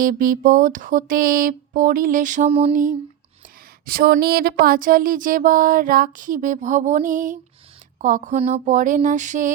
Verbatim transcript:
বিপদ হতে পড়িলে সমনে, শনির পাঁচালি যেবার রাখিবে ভবনে, কখনো পড়ে না সে